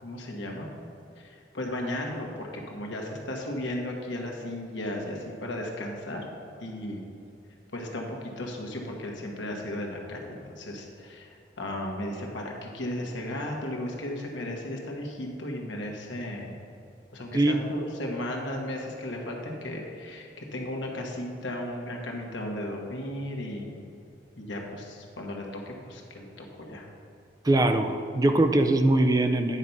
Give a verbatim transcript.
¿Cómo se llama? Pues bañarlo, porque como ya se está subiendo aquí a las sillas y así para descansar, y pues está un poquito sucio porque él siempre ha sido de la calle. Entonces, ah, me dice, ¿para qué quieres ese gato? Le digo, es que se merece, ya está viejito y merece, pues aunque sean Sí, unas semanas, meses que le falten, que, que tenga una casita, una camita donde dormir y, y ya pues cuando le toque, pues que le toco ya. claro, yo creo que haces muy bien en